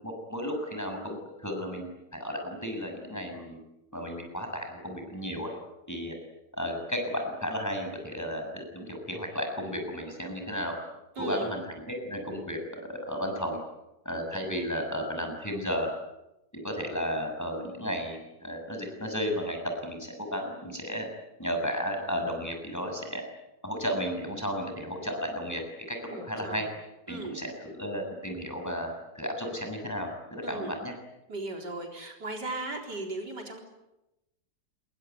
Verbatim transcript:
Mỗi mỗi lúc khi nào mà công thường là mình phải ở lại công ty là những cái ngày mà mình mà mình bị quá tải và công việc nó nhiều á, thì, ờ, cách của bạn cũng khá là hay, mình có thể là tự, giống kiểu, kế hoạch lại công việc của mình xem như thế nào, cố gắng Ừm. hoàn thành hết, ơ, công việc ở ở văn phòng, ờ, thay vì là, ờ, phải làm thêm giờ. Thì có thể là, ở những ngày, ờ, nó d nó rơi vào ngày tập thì mình sẽ cố gắng mình sẽ nhờ vả, ờ, đồng nghiệp gì đó sẽ hỗ trợ mình để hôm sau mình có thể hỗ trợ lại đồng nghiệp, cái cách đó cũng khá là hay. Mình cũng Ừm. sẽ thử, ơ, tìm hiểu và thử áp dụng xem như thế nào. Rất là cảm ơn Ừm, bạn nhá. mình hiểu rồi. Ngoài ra á, thì nếu như mà trong